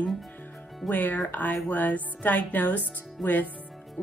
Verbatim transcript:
where I was diagnosed with